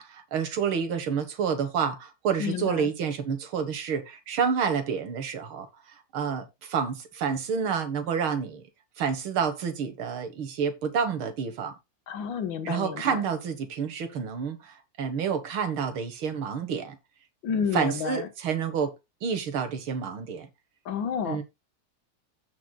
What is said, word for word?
呃，说了一个什么错的话，或者是明白。做了一件什么错的事，伤害了别人的时候，呃，反思反思呢，能够让你反思到自己的一些不当的地方，啊，明然后白明白。看到自己平时可能，呃，没有看到的一些盲点，嗯，反明白。思才能够意识到这些盲点。哦。嗯。